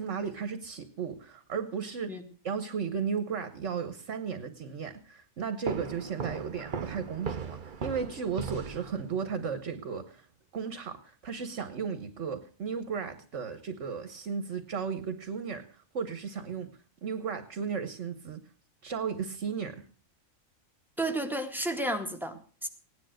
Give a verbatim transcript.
从哪里开始起步，而不是要求一个 new grad 要有三年的经验。那这个就现在有点不太公平了，因为据我所知，很多它的这个工厂，它是想用一个 new grad 的这个薪资招一个 junior， 或者是想用 new grad junior 的薪资招一个 senior。对对对，是这样子的。